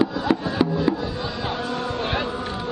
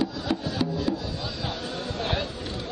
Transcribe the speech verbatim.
(no speech)